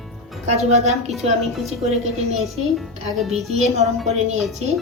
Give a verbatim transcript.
কাজু বাদাম কিছু আমি কুচি করে কেটে নিয়েছি, আগে ভিজিয়ে নরম করে নিয়েছি।